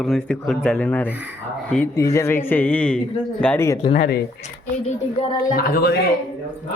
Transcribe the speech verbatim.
नुसती खुश झाले ना रे. ही तिच्यापेक्षा ही गाडी घेतली ना रे.